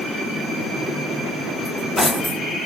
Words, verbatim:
(no speech)